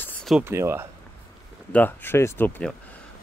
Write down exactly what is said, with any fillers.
Ступнева. Да, шесть ступнева.